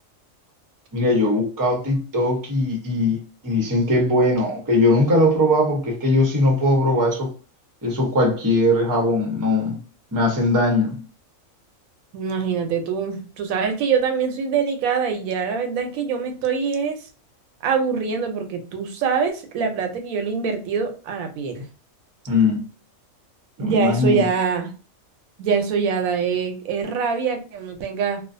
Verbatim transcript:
Mira, yo he buscado TikTok y, y, y dicen que es bueno, que yo nunca lo he probado porque es que yo sí no puedo probar eso, eso cualquier jabón, no, me hacen daño. Imagínate tú, tú sabes que yo también soy delicada y ya la verdad es que yo me estoy es aburriendo porque tú sabes la plata que yo le he invertido a la piel. Mm, yo me Ya eso imagino. ya, ya eso ya da es, es rabia que uno tenga